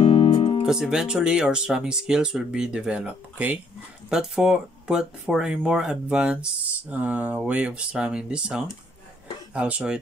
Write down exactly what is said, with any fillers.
because eventually our strumming skills will be developed. Okay, but for but for a more advanced uh, way of strumming this sound, I'll show it